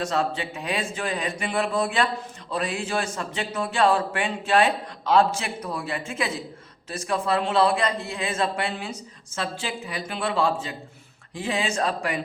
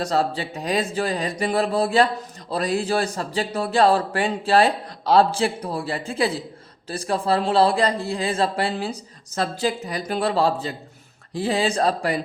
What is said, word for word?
Object. Has जो है helping verb हो गया और ही जो है सब्जेक्ट हो गया और पेन क्या है ऑब्जेक्ट हो गया। ठीक है जी, तो इसका फार्मूला हो गया he has a pen means subject helping verb object, he has a pen.